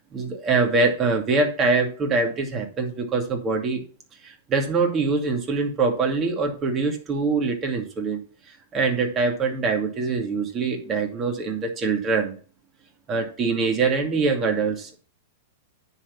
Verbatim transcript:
uh, where, uh, where type two diabetes happens because the body does not use insulin properly or produce too little insulin. And the type one diabetes is usually diagnosed in the children, uh, teenager and young adults.